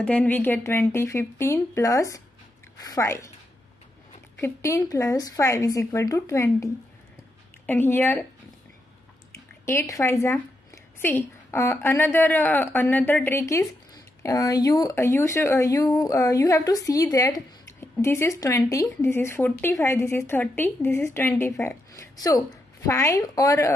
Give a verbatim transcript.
Then we get twenty. fifteen plus five. fifteen plus five is equal to twenty. And here eight fives are. See, uh, another uh, another trick is uh, you uh, you should uh, you uh, you have to see that this is twenty, this is forty-five, this is thirty, this is twenty-five. So five or uh,